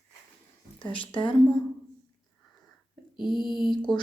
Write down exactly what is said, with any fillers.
Теж термо. І коштує